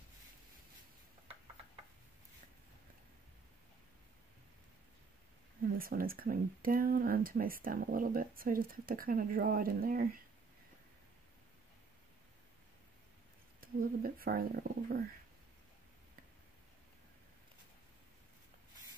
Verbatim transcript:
And this one is coming down onto my stem a little bit, so I just have to kind of draw it in there. Just a little bit farther over.